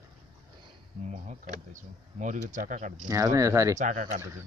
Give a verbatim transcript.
मह काट्दैछु मौरीको चाका काट्दैछु यहाँ चाहिँ सारी चाका काट्दैछु